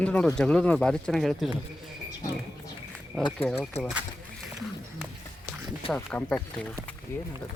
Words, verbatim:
ಅಂದ್ರೆ ನೋಡ್ರಿ ಜಗಳದ ನೋಡಿ ಭಾರಿ ಚೆನ್ನಾಗಿ ಹೇಳ್ತಿದ್ರು. ಓಕೆ ಓಕೆ ಬಾ ಇಂಥ ಕಾಂಪ್ಯಾಕ್ಟು ಏನು ಹೇಳೋದು.